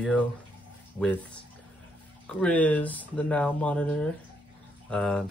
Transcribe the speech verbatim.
Video with Grizz, the Now monitor. Um,